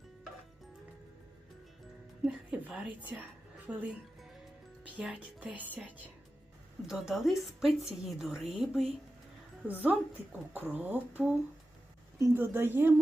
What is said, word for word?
Нехай вариться хвилин п'ять-десять. Додали спеції до риби, зонтик укропу, додаємо